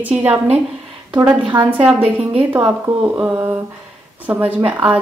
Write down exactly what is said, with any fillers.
चीज आपने थोड़ा ध्यान से आप देखेंगे तो आपको आ, समझ में आ